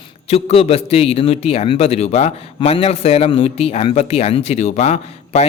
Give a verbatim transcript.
ചുക്ക് ബെസ്റ്റ് ഇരുന്നൂറ്റി അൻപത് രൂപ, മഞ്ഞൾ സേലം നൂറ്റി അൻപത്തി അഞ്ച് രൂപ,